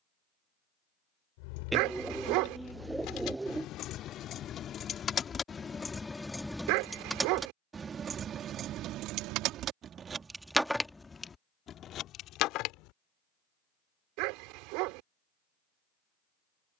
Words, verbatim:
(no speech)